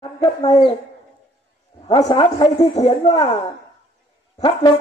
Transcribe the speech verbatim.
ครับในภาษาไทยที่เขียนว่าพัดลม